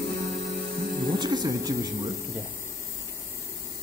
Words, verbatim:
이거 어떻게 사진 찍으신 거예요? 네.